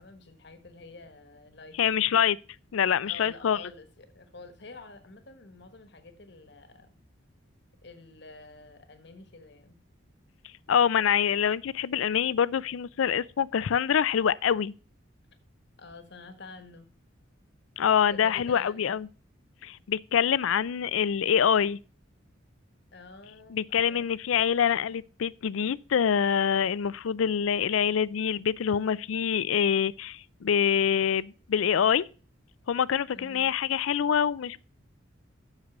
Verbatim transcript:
مش الحاجات اللي هي لايت. هي مش لايت، لا لا مش لايت خالص خالص. هي عامة معظم الحاجات ال الألماني كده يعني. اه ما انا لو انتي بتحبي الألماني برضو في مسلسل اسمه كاساندرا حلوة قوي. اه سمعت عنه. اه ده حلو قوي قوي. بيتكلم عن ال إيه آي. بيتكلم ان في عيلة نقلت بيت جديد، المفروض العيلة دي البيت اللي هم فيه بال إيه آي، هم كانوا فاكرين ان هي حاجة حلوة ومش